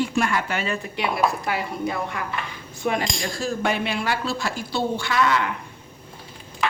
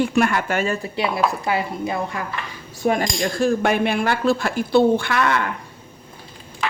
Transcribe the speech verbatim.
พริกนะคะแต่เราจะแกงแบบสไตล์ของเราค่ะส่วนอันนี้ก็คือใบแมงลักหรือผักอีตูค่ะ